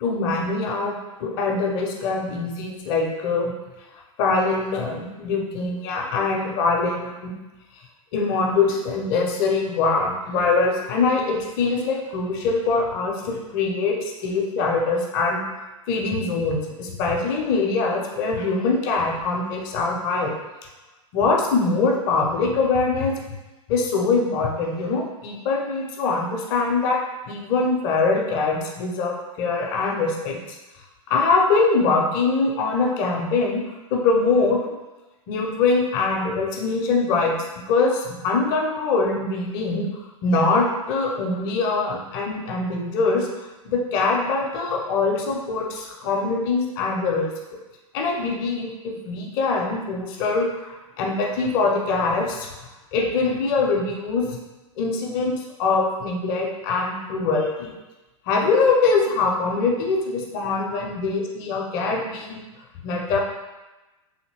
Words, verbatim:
to many are to, at the risk of disease like uh, violent uh, leukemia and violent immunodeficiency vi- virus. And I, it feels like crucial for us to create safe shelters and feeding zones, especially in areas where human cat conflicts are high. What's more, public awareness is so important. You know, people need to understand that even feral cats deserve care and respect. I have been working on a campaign to promote neutering and vaccination drives because uncontrolled breeding not uh, only uh, and endangers the cat but uh, also puts communities at the risk. And I believe if we can foster empathy for the cats, it will be a reduce incidents of neglect and cruelty. Have you noticed how communities respond when they see a cat being met up?